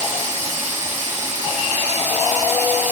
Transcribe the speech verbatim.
(no speech)